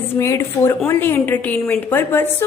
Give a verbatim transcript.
is made for only entertainment purpose. So